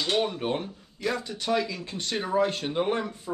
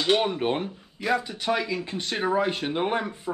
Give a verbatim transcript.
wand on, you have to take in consideration the length from